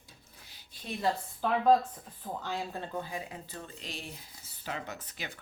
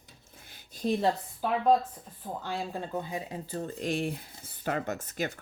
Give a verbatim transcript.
He loves Starbucks, so I am going to go ahead and do a Starbucks gift